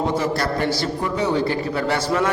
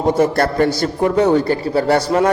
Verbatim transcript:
captainship করবে, wicket keeper batsman